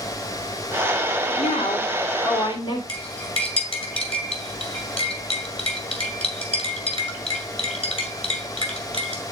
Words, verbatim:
Oh, I know.